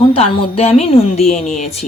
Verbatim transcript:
এখন তার মধ্যে আমি নুন দিয়ে নিয়েছি।